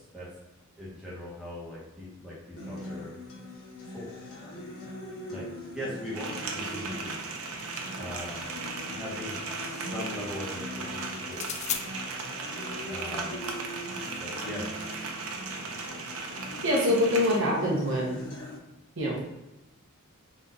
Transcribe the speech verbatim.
That's in general how like these like these dogs are sold. Like yes, we want to be uh, having some level of uh, yeah. Yeah. So but then what happens when you know